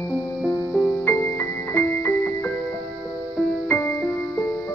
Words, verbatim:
(no speech)